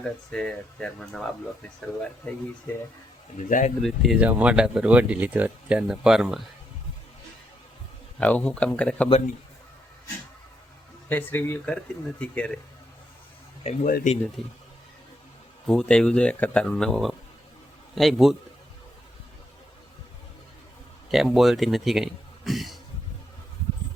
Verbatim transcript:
અત્યારમાં નવા બ્લોકની શરૂઆત થઈ ગઈ છે અને જાગૃતિ જો મોઢા પર ઓઢી લીધો અત્યારના પરમાં. આવું શું કામ કરે ખબર નહીં, ફેસ રિવ્યુ કરતી જ નથી, ક્યારે કઈ બોલતી નથી. ભૂત આવ્યું જોઈએ કતારનું નવો. એ ભૂત કેમ બોલતી નથી કઈ?